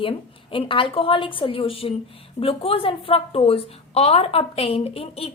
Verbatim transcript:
In alcoholic solution, glucose and fructose are obtained in equal